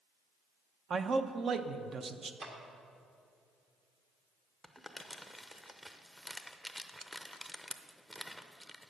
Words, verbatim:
I hope lightning doesn't strike.